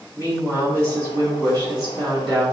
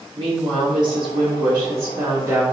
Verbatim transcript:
Meanwhile, Missus Wimbush has found out